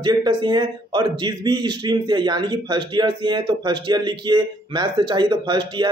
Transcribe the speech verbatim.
subject से हैं और जिस भी स्ट्रीम से यानी कि फर्स्ट ईयर से हैं तो फर्स्ट ईयर लिखिए, मैथ से चाहिए तो फर्स्ट ईयर,